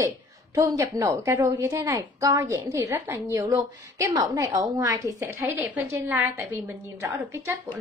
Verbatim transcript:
Thu nhập nổi caro như thế này, co giãn thì rất là nhiều luôn. Cái mẫu này ở ngoài thì sẽ thấy đẹp hơn trên live, tại vì mình nhìn rõ được cái chất của